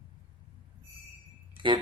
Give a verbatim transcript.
It